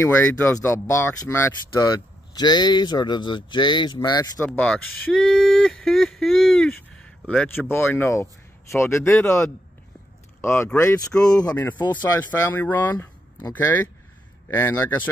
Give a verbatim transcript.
Anyway, does the box match the Jays or does the Jays match the box? Sheesh. Let your boy know. So they did a, a grade school, I mean a full-size family run, okay? And like I said,